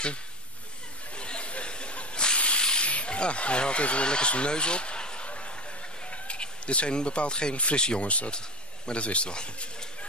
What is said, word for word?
Ah, hij haalt even lekker zijn neus op. Dit zijn bepaald geen frisse jongens, dat, maar dat wisten we al.